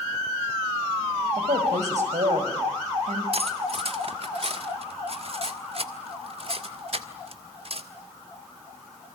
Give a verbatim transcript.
The whole place is full. And